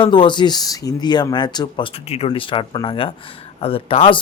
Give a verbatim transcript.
England versus India match first T twenty start பண்ணாங்க. அது toss